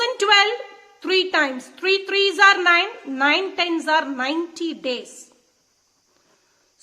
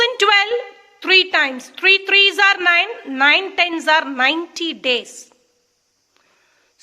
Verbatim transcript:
twelve, three times. three threes are nine, nine tens are ninety days.